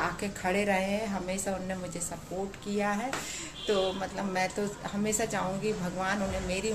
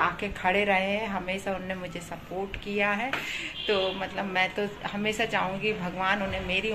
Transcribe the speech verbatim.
आके खड़े रहे हैं, हमेशा उन्होंने मुझे सपोर्ट किया है। तो मतलब मैं तो हमेशा चाहूँगी भगवान उन्हें मेरी